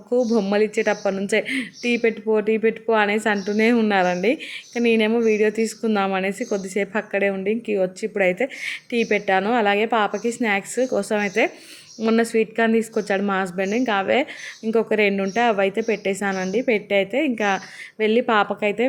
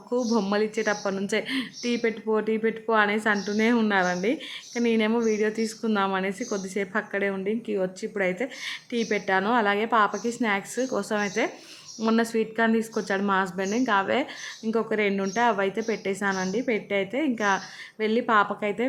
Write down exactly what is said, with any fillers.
బొమ్మలు ఇచ్చేటప్పటి నుంచే టీ పెట్టుకో టీ పెట్టుకో అనేసి అంటూనే ఉన్నారండి. కానీ నేనేమో వీడియో తీసుకుందాం అనేసి కొద్దిసేపు అక్కడే ఉండి ఇంక వచ్చి ఇప్పుడైతే టీ పెట్టాను. అలాగే పాపకి స్నాక్స్ కోసం అయితే మొన్న స్వీట్ కార్న్ తీసుకొచ్చాడు మా హస్బెండ్. ఇంకా అవే ఇంకొక రెండు ఉంటే అవి అయితే పెట్టేశానండి. పెట్టి అయితే ఇంకా వెళ్ళి పాపకైతే